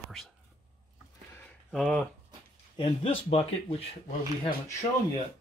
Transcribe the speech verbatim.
course. Uh, and this bucket, which well, we haven't shown yet,